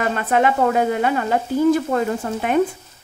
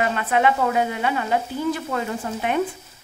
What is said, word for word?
Masala powders எல்லாம் நல்லா தீஞ்சு போயிடும் சம்டைம்ஸ்.